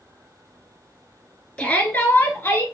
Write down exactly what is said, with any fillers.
ten dollars? Are you